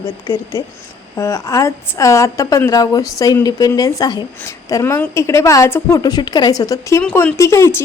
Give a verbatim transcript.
स्वागत करते। आज आत्ता पंधरा ऑगस्टचा इंडिपेंडन्स आहे, तर मग इकडे बाळाचं फोटोशूट करायचं होतं। थीम कोणती घ्यायची